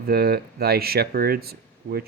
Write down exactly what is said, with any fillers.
the thy shepherds which